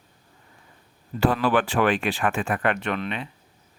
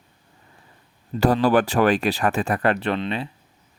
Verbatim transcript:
ধন্যবাদ সবাইকে সাথে থাকার জন্যে।